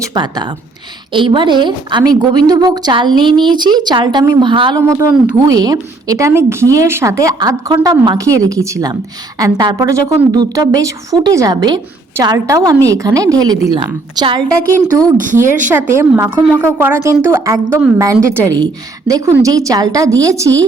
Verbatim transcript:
তেজপাতা। এইবারে আমি গোবিন্দভোগ চাল নিয়ে নিয়েছি। চালটা আমি ভালো মতন ধুয়ে এটা আমি ঘিয়ের সাথে আধ ঘন্টা মাখিয়ে রেখেছিলাম। অ্যান্ড তারপরে যখন দুধটা বেশ ফুটে যাবে চালটাও আমি এখানে ঢেলে দিলাম। চালটা কিন্তু ঘিয়ের সাথে মাখো মাখো করা কিন্তু একদম ম্যান্ডেটরি। দেখুন যেই চালটা দিয়েছি